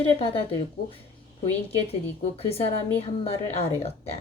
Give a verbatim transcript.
를 받아들고 부인께 드리고 그 사람이 한 말을 아뢰었다.